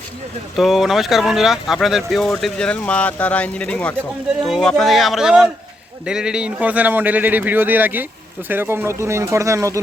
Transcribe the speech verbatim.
তো নমস্কার বন্ধুরা, আপনাদের প্রিয় ইউটিউব চ্যানেল মা তারা ইঞ্জিনিয়ারিং ওয়ার্কশপ। তো আপনাদেরকে আমরা যেমন ডেলি ডেলি ইনফরমেশন এবং ডেলি ডেলি ভিডিও দিয়ে রাখি, তো সেরকম নতুন ইনফরমেশন নতুন